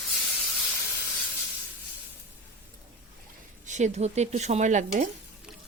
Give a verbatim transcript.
সেদ্ধ হতে একটু সময় লাগবে।